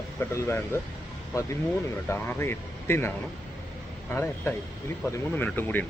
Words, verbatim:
Federal bank പതിമൂന്ന് minute ആറ് എട്ടിനാണ് ആറ് എട്ടായി ഇനി പതിമൂന്ന് മിനിറ്റും കൂടി ഉണ്ട്.